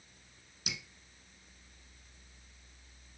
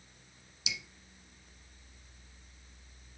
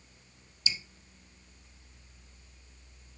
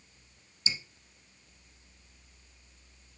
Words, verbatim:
(no speech)